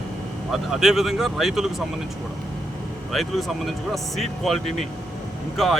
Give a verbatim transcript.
అదేవిధంగా రైతులకు సంబంధించి కూడా రైతులకు సంబంధించి కూడా సీడ్ క్వాలిటీని ఇంకా